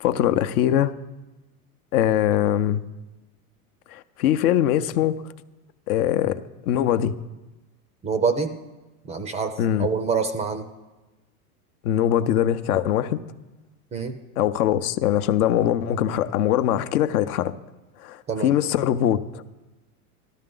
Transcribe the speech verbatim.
الفترة الأخيرة. آم، في فيلم اسمه نوبادي. نوبادي. لا مش عارف، اول مره اسمع عنه. نوبادي ده بيحكي عن واحد، مم. او خلاص يعني عشان ده موضوع ممكن محرق، مجرد ما احكي لك هيتحرق. في تمام. مستر روبوت.